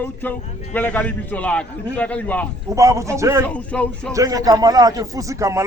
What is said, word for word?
Ucho kwela kalibi sola, kalibi sola kaliwa. Uba buti jeng, jeng kamala ke fusi kamala.